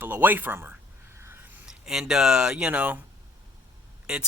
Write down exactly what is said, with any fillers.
away from her. And, uh, you know, it's